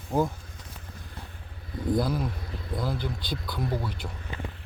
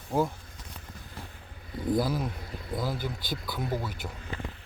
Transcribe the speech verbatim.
어? 야는 야는 지금 집 간 보고 있죠.